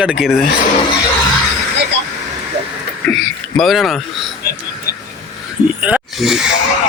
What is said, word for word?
എടുക്കരുത് ഭവനാണോ